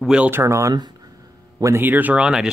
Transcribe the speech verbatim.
will turn on when the heaters are on. I just